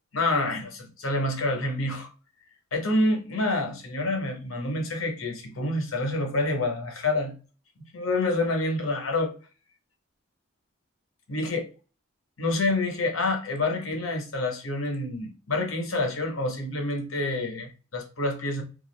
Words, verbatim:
No, no, no, sa- sale más caro el envío. Ahí tú, una señora me mandó un mensaje que si podemos instalárselo fuera de Guadalajara. Me suena bien raro. Dije, no sé, dije, ah, eh, ¿va a requerir la instalación en, va a requerir instalación o simplemente las puras piezas?